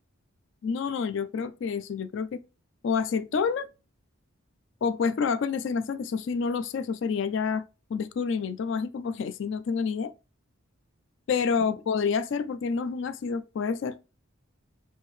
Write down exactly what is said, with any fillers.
No, no, yo creo que eso, yo creo que o acetona o puedes probar con desengrasante, eso sí no lo sé, eso sería ya un descubrimiento mágico porque ahí sí no tengo ni idea. Pero podría ser porque no es un ácido, puede ser.